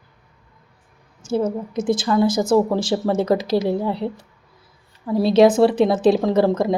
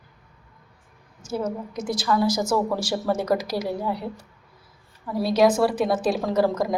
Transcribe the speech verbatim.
हे बघा किती छान अशा चौकोनी शेपमध्ये कट केलेले आहेत. आणि मी गॅसवरती ना तेल पण गरम करण्यासाठी